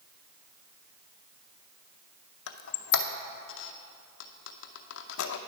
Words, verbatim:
(no speech)